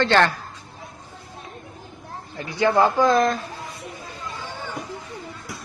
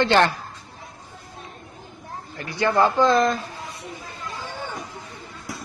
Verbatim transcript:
Aja. Aditya apa apa?